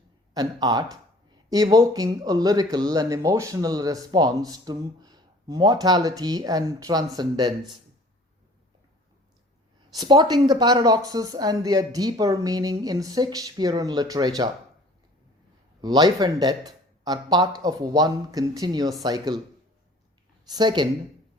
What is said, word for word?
an art evoking a lyrical and emotional response to mortality and transcendence. Spotting the paradoxes and their deeper meaning in Shakespearean literature. Life and death are part of one continuous cycle. Second,